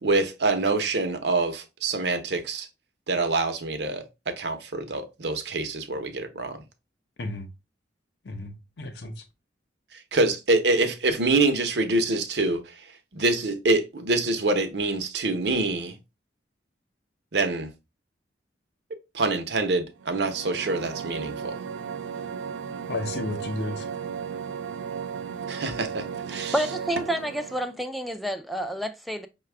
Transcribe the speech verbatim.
with a notion of semantics that allows me to account for the, those cases where we get it wrong. Mm-hmm. Mm-hmm. Makes sense. Because if if meaning just reduces to this is it this is what it means to me, then, pun intended, I'm not so sure that's meaningful. I see what you did. But at the same time, I guess what I'm thinking is that uh, let's say the